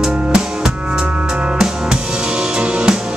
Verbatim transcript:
(no speech)